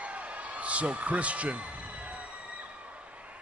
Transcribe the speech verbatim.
So Christian